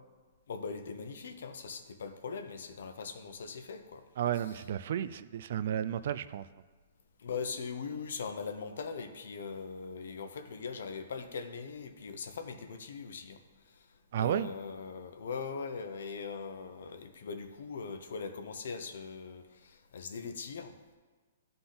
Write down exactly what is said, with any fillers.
Bon, bah, elle était magnifique, hein, ça c'était pas le problème, mais c'est dans la façon dont ça s'est fait, quoi. Ah ouais, non, mais c'est de la folie. C'est c'est un malade mental, je pense, hein. Bah, c'est, oui, oui, c'est un malade mental, et puis, euh, et en fait, le gars, j'arrivais pas à le calmer, et puis euh, sa femme était motivée aussi, hein. Ah ouais? Euh, ouais, ouais, ouais, et, euh, et puis, bah, du coup, euh, tu vois, elle a commencé à se, à se dévêtir,